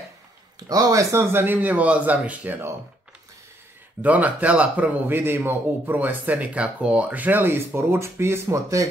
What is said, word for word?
Ovo je sad zanimljivo zamišljeno. Donatella prvu vidimo u prvoj sceni kako želi isporučiti pismo, te